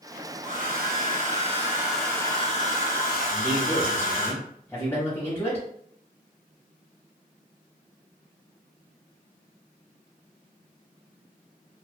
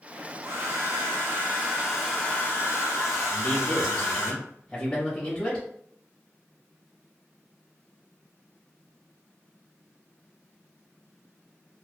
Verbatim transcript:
Being good, Mister Chairman. Have you been looking into it?